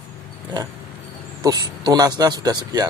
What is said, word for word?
Ya. Tus, tunasnya sudah sekian.